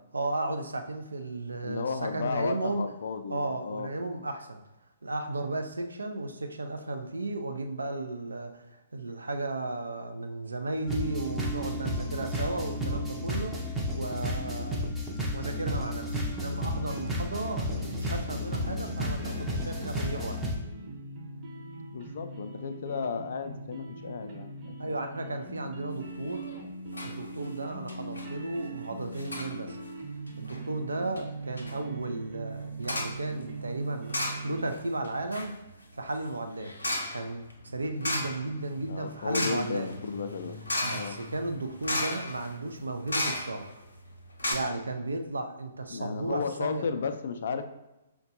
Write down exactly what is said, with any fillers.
اه اقعد الساعتين في اللي هو هتضيع وقت على الفاضي. اه وانيمهم احسن. لا احضر بقى السكشن والسكشن افهم فيه واجيب بقى الحاجه من زمايلي ونقعد نذاكرها سوا ونذاكرها مع نفسي. لما احضر المحاضره افهم حاجه بالظبط. وانت كده كده قاعد كانك مش قاعد يعني. ايوه احنا كان في عندنا دكتور، الدكتور ده انا حضرت له محاضرتين بس. الدكتور ده كان اول يعني كان تقريبا له ترتيب على العالم في حل المعادلات، كان سريع جدا جدا جدا في حل المعادلات. بس كان الدكتور ده ما عندوش موهبه الشرح، يعني كان بيطلع انت الصعب هو شاطر بس مش عارف